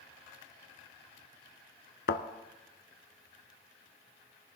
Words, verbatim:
(no speech)